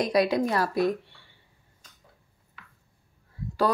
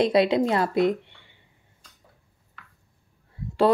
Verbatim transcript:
एक आइटम यहाँ पे। तो